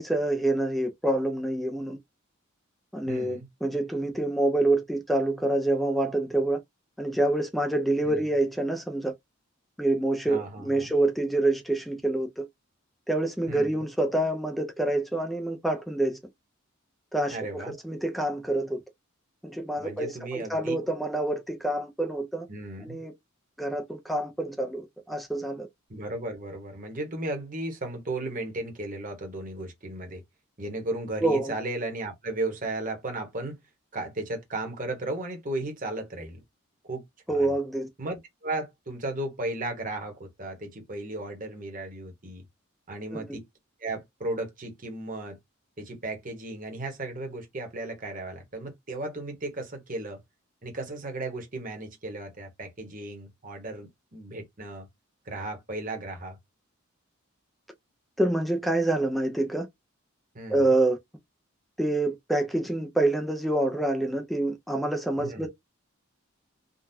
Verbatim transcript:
हे नाही प्रॉब्लेम नाहीये म्हणून. आणि हं, हं. म्हणजे तुम्ही ते मोबाईलवरती चालू करा जेव्हा वाटेल तेव्हा आणि ज्यावेळेस माझ्या हं. डिलिव्हरी यायच्या ना समजा, मी Moshe हां, हां, हां. Meshoवरती जे रजिस्ट्रेशन केलं होतं, त्यावेळेस मी घरी हं. येऊन स्वतः मदत करायचो आणि मग पाठवून द्यायचो. तर अशा अरे वाह! प्रकारचं मी ते काम करत होतो. म्हणजे माझा म्हणजे पैसा तुम्ही पण चालू अगदी होता, मनावरती काम पण होतं हं. आणि घरातून काम पण चालू होतं. असं झालं. बरोबर, बरोबर. म्हणजे तुम्ही अगदी समतोल मेंटेन केलेला होता दोन्ही गोष्टींमध्ये. जेणेकरून हो. घरीही चालेल आणि आपल्या व्यवसायाला पण आपण का त्याच्यात काम करत राहू आणि तोही चालत राहील. खूप हो, छान. अगदीच. मग तेव्हा तुमचा जो पहिला ग्राहक होता, त्याची पहिली ऑर्डर मिळाली होती आणि हं, मग हं. ती त्या प्रॉडक्टची किंमत, त्याची पॅकेजिंग आणि ह्या सगळ्या गोष्टी आपल्याला कराव्या लागतात. मग तेव्हा तुम्ही ते कसं केलं आणि कसं सगळ्या गोष्टी मॅनेज केल्या होत्या? पॅकेजिंग, ऑर्डर भेटणं, ग्राहक, पहिला ग्राहक. तर म्हणजे काय झालं माहिती आहे का? हं, अ, ते पॅकेजिंग पहिल्यांदा जी ऑर्डर आली ना, ती आम्हाला समजलं हं.